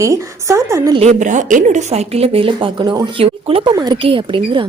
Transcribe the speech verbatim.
சாதாரண லேபரா என்னோட ஃபேக்டரியில வேலை பார்க்கணும், குழப்பமா இருக்கே அப்படின்னு